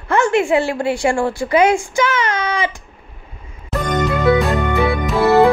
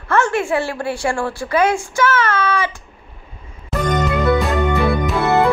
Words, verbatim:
हल्दी सेलिब्रेशन हो चुका है स्टार्ट।